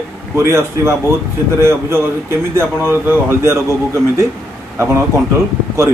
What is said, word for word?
कोरी आसुची बहुत से अभियोग केमी आप हलदिया रोग को केमी आप कंट्रोल कर